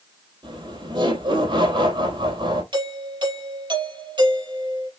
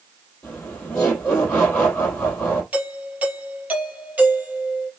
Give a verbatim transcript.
(no speech)